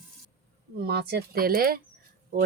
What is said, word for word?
মাছের তেলে